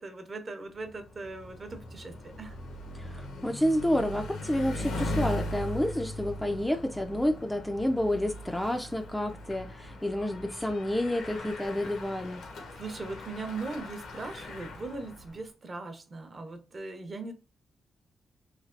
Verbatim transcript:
вот в это вот в этот, э, вот в это путешествие. Очень здорово. А как тебе вообще пришла такая мысль, чтобы поехать одной куда-то? Не было ли страшно как-то? Или, может быть, сомнения какие-то одолевали? Слушай, вот меня многие спрашивают, было ли тебе страшно, а вот э, я не